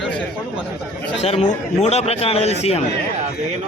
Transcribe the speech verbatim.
sir ಮೂಡೋ ಪ್ರಕರಣದಲ್ಲಿ CM